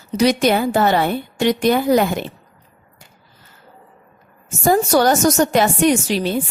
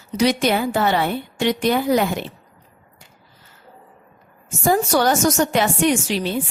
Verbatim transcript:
द्वितीय धाराएं, तृतीय लहरें। सन सोलह सौ सत्तासी ईस्वी में